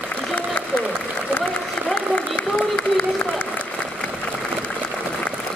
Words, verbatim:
二条納豆小林大吾二等陸入りでした。